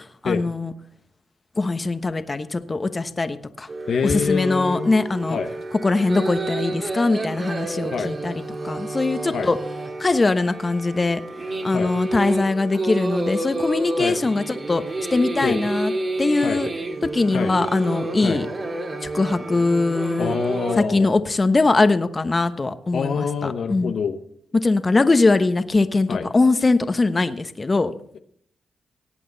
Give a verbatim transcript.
あえの、ご飯一緒に食べたり、ちょっとお茶したりとか、え、おすすめのね、あの、はい。ここら辺どこ行ったらいいですかみたいな話をはい。聞いたりとか、そういうちょっはい。とカジュアルな感じで、あはい。の、滞在ができるので、そういうコミュニはい。ケーションがちょっとしてみたいえなってはい。いう時にはい。は、あの、いはい。い宿あ泊先のオプションではあるのかなとはあ、思いましああ、た。なるほうん。ど。もちろんなんかラグジュアリーな経験とかはい。温泉とかそういうのないんですけど、